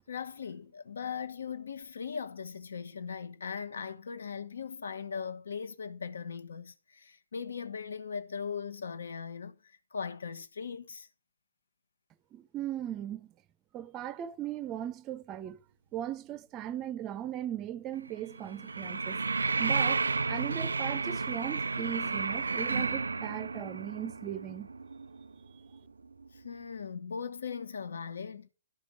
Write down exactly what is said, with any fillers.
Roughly, but you would be free of the situation, right? And I could help you find a place with better neighbors. Maybe a building with rules or a, you know, quieter streets. Hmm. But part of me wants to fight, wants to stand my ground and make them face consequences. But another part just wants peace, you know, even if that uh, means leaving. Hmm, both feelings are valid.